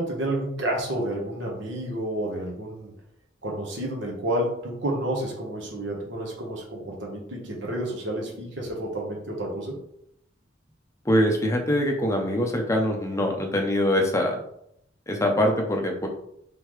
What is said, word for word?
¿Tener algún caso de algún amigo o de algún conocido en el cual tú conoces cómo es su vida, tú conoces cómo es su comportamiento y que en redes sociales finge ser totalmente otra cosa? Pues fíjate de que con amigos cercanos no, no he tenido esa, esa parte porque pues